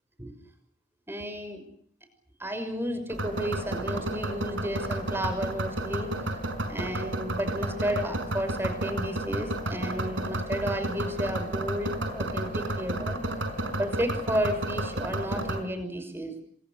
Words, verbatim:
I I used cookery, sun- mostly used uh, sunflower mostly, and but mustard uh, for certain dishes, and mustard oil gives a bold, authentic flavor, perfect for fish or North Indian dishes.